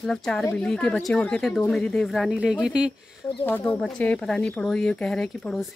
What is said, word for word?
मतलब चार बिल्ली के बच्चे हो रखे थे, दो मेरी देवरानी ले गई थी और दो बच्चे पता नहीं पड़ोसी, ये कह रहे कि पड़ोसी